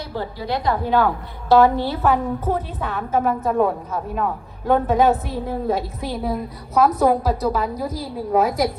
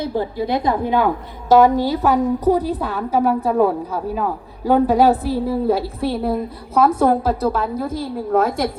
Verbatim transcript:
เบิดอยู่ได้จ้ะพี่น้องตอนนี้ฟันคู่ที่สามกำลังจะหล่นค่ะพี่น้องหล่นไปแล้วซี่หนึ่งเหลืออีกซี่หนึ่งความสูงปัจจุบันอยู่ที่หนึ่งร้อยเจ็ด